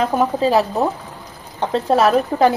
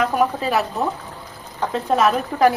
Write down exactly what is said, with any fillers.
ক্ষমা করে রাখবো। আপনার চাল আরো একটু টানে